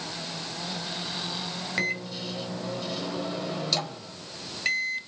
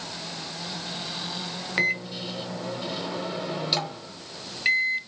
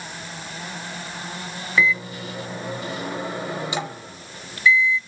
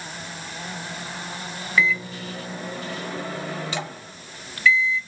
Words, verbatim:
(no speech)